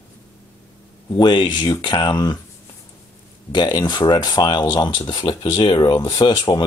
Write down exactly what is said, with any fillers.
ways you can get infrared files onto the Flipper Zero. And the first one we're